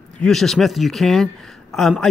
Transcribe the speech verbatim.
use this method, you can. Um, I